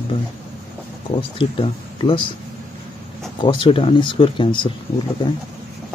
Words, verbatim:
by cos theta plus cos theta आणि square cancel, उरलं काय